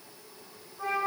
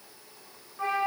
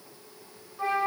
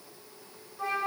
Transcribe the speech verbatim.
(no speech)